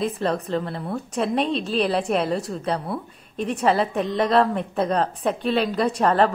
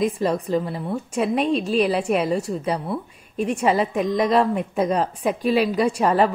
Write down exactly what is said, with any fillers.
This vlogs లో మనము చెన్నై ఇడ్లీ ఎలా చేయాలో చూద్దాము. ఇది చాలా తెల్లగా మెత్తగా సక్యులెంట్ గా చాలా